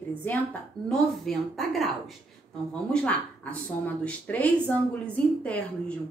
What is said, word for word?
representa noventa graus. Então, vamos lá. A soma dos três ângulos internos de um